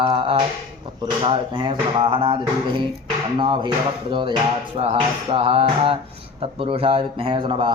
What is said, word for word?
तत्पुरुषाय सुनवाहनादिधीमहि तन्नो भैरवः प्रचोदयात् स्वाहा स्वाहा तत्पुरुषाय विद्महे सुनवाहनादिधीमहि